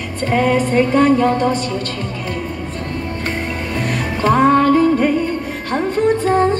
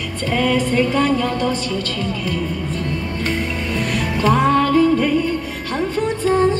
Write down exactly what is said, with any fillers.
這世間有多少傳奇，掛戀你幸福真。